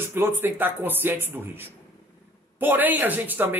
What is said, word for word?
Os pilotos têm que estar conscientes do risco. Porém, a gente também